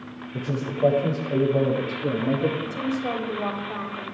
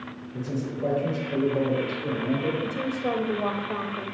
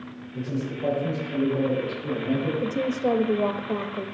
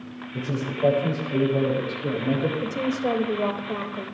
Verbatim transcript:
Which instructions are you going to explain? Like it, it installed the walk talker.